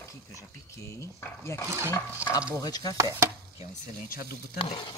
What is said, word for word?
Aqui que eu já piquei. E aqui tem a borra de café, que é um excelente adubo também.